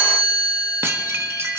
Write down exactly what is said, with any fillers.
(no speech)